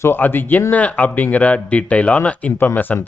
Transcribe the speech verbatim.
so அது என்ன அப்படிங்கிற டீட்டெயிலான இன்ஃபர்மேஷன்